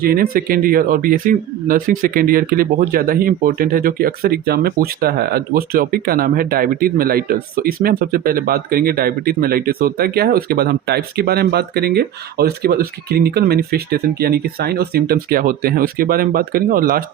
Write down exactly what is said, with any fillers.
जे N M second year और B S C nursing second year के लिए बहुत ज़्यादा ही इंपॉर्टेंट है, जो कि अक्सर एग्जाम में पूछता है। उस टॉपिक का नाम है डायबिटीज़ मेलाइटस। तो इसमें हम सबसे पहले बात करेंगे डायबिटीज़ मेलाइटस होता है क्या है, उसके बाद हम टाइप्स के बारे में बात करेंगे और उसके बाद उसके क्लिनिकल मैनिफेस्टेशन यानी कि साइन और सिम्टम्स क्या होते हैं उसके बारे में बात करेंगे और लास्ट